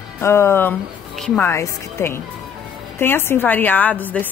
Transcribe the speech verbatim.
Um, que mais que tem? Tem assim variados desse